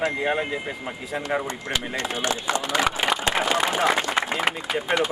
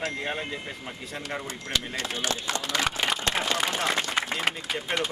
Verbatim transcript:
చేయాలని చెప్పేసి మా కిషన్ గారు కూడా ఇప్పుడే మెల్లగా చెప్తా ఉన్నారు. తప్పకుండా నేను మీకు చెప్పేది